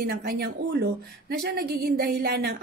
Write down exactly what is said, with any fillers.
ng kanyang ulo na siya nagiging dahilan ng